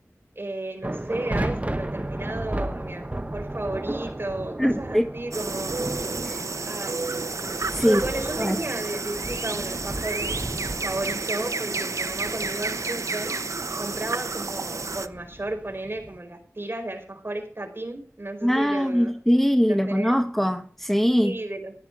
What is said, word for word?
eh, no sé, Einstein, determinado mi alfajor favorito, cosas Sí, así como, ay, sí, bueno, yo ay, tenía de, de chica un alfajor favorito porque mi mamá cuando iba al súper compraba como por mayor, ponele, como las tiras de alfajor estatín, no sé si lo, ay, sí, lo lo tenés. conozco, sí. Sí, de los